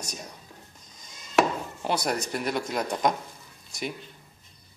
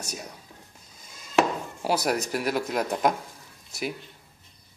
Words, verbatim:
demasiado. Vamos a desprender lo que es la tapa, ¿sí?